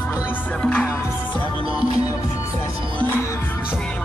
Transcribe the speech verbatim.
Really seven pounds, seven on